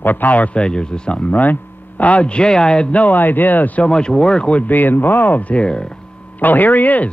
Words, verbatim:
Or power failures or something, right? Oh, Jay, I had no idea so much work would be involved here. Oh, here he is.